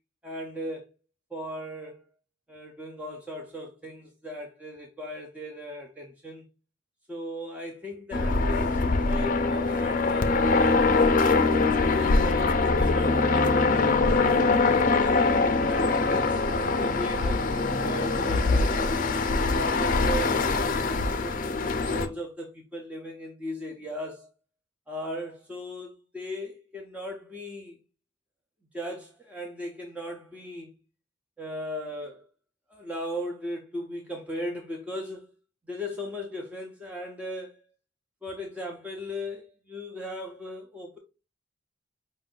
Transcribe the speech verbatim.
and uh, for uh, doing all sorts of things that uh, require their uh, attention. So I think that uh, you know it's not about uh, maybe you know uh, the most of the people living in these areas are, so they cannot be judged and they cannot be uh, allowed to be compared because there is so much difference. And uh, for example, uh, you have uh, open